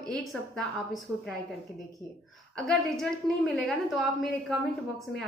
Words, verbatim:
एक सप्ताह आप इसको ट्राई करके देखिए। अगर रिजल्ट नहीं मिलेगा ना तो आप मेरे कमेंट बॉक्स में